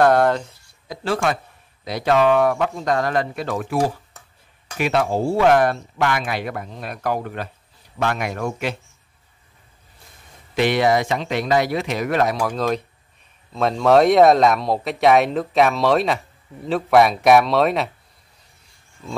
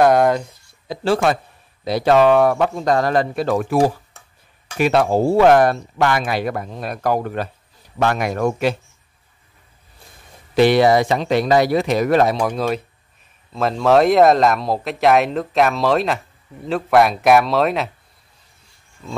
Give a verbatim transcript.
à, ít nước thôi để cho bắp chúng ta nó lên cái độ chua. Khi ta ủ à, ba ngày các bạn câu được rồi, ba ngày là ok. Thì à, sẵn tiện đây giới thiệu với lại mọi người, mình mới à, làm một cái chai nước cam mới nè, nước vàng cam mới nè.